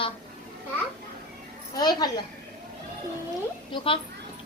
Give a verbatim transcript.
हा? होय खाल्लं तू खा